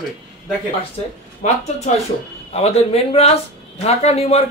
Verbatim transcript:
দেখেন আসছে মাত্র ছয়শো। আমাদের main branch Dhaka new market.